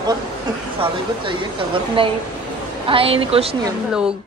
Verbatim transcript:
साले को चाहिए कवर नहीं, हाँ ये कुछ नहीं। हम लोग